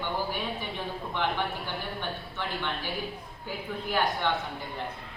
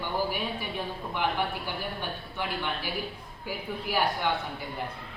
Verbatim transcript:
ਪਾਓਗੇ ਤੇ ਜਦੋਂ ਕਪਾਲਭਾਤੀ ਕਰਦੇ ਤਾਂ ਤੁਹਾਡੀ ਬਣ ਜਾਏਗੀ, ਫਿਰ ਤੁਸੀਂ ਆਸਨ ਆਸਨ ਤੇ ਜਾ ਸਕਦੇ।